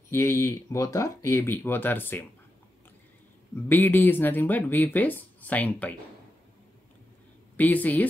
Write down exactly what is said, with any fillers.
A E both are A B both are same. B D is nothing but V face sin pi. P C is